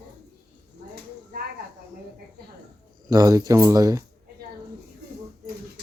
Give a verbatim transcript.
দেখো কেমন লাগে।